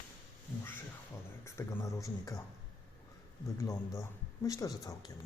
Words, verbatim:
Już się chwalę, jak z tego narożnika wygląda. Myślę, że całkiem